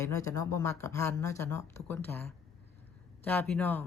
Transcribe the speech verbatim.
เนาะจ้ะเนาะบ่มักกับพันเนาะจ้ะเนาะทุกคนจ้าจ้าพี่น้อง